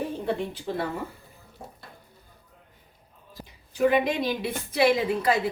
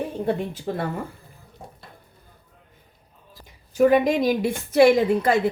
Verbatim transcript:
ఇంకా దించుకుందాము. చూడండి, నేను డిష్ చేయలేదు ఇంకా, ఇది